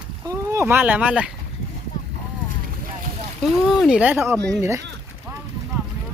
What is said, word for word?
โอ้มาแล้วมาแล้วอู้นี่ได้เราเอาหมูนี่ได้